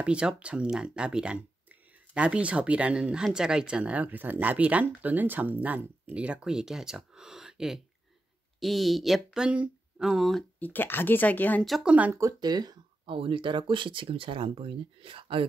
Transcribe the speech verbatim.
나비접, 점난, 나비란. 나비접이라는 한자가 있잖아요. 그래서 나비란 또는 점난이라고 얘기하죠. 예, 이 예쁜 어, 이렇게 아기자기한 조그만 꽃들. 어, 오늘따라 꽃이 지금 잘 안 보이네. 아,